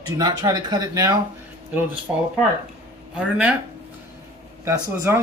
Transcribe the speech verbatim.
Do not try to cut it now. It'll just fall apart. Other than that, that's lasagna.